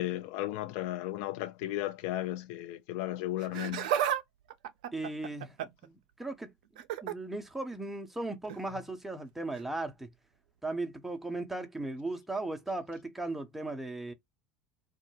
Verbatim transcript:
eh, alguna otra, alguna otra actividad que hagas, que, que lo hagas regularmente. Y creo que mis hobbies son un poco más asociados al tema del arte. También te puedo comentar que me gusta o estaba practicando el tema de